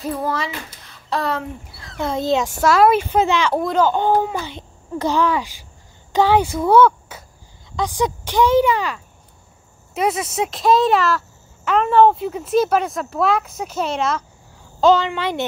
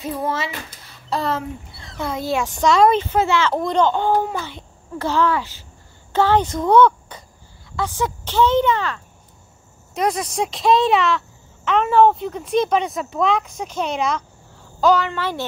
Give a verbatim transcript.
Everyone, um, uh, yeah, sorry for that little, oh my gosh. Guys, look, a cicada. There's a cicada. I don't know if you can see it, but it's a black cicada on my name.